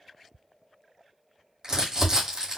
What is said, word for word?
(no speech)